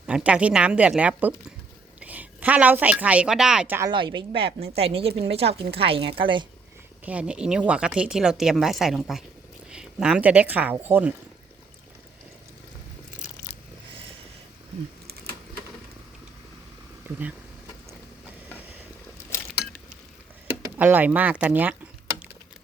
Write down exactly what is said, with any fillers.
หลังจากที่น้ำเดือดแล้วปุ๊บถ้าเราใส่ไข่ก็ได้จะอร่อยไปอีกแบบนึงแต่นี้ยายพินไม่ชอบกินไข่ไงก็เลยแค่นี้อันนี้หัวกะทิที่เราเตรียมไว้ใส่ลงไปน้ำจะได้ขาวข้นดูนะอร่อยมากตอนเนี้ย